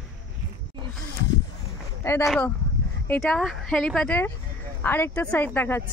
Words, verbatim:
এই দেখো এটা হেলিপ্যাডের আরেকটা সাইড দেখাচ্ছে।